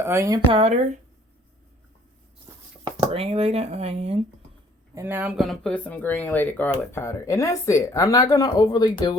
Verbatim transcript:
onion powder, granulated onion, and now I'm going to put some granulated garlic powder. And that's it. I'm not going to overly do